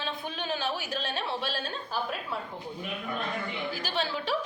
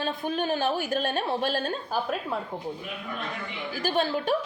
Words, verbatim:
Full ನಾವು ಇದರಲ್ಲೇ ಮೊಬೈಲನ್ನೇ operate ಮಾಡ್ಕೋಬೋದು. ಇದು ಬಂದ್ಬಿಟ್ಟು